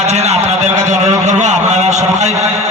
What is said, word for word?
আছেন আপনাদের কাছে অনুরোধ করবো আপনারা সবাই